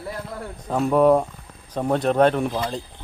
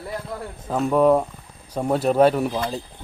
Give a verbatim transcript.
സംഭവം സംഭവം ചെറുതായിട്ടൊന്ന് പാളി.